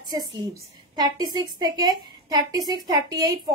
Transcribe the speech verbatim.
sleeves thirty six থেকে thirty six, thirty eight